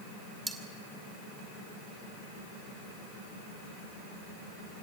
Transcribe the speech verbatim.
(no speech)